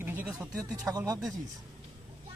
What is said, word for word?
নিজেকে সত্যি সত্যি ছাগল ভাবতেছিস?